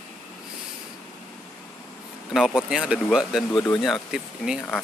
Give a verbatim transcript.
Knalpotnya ada dua dan dua-duanya aktif. Ini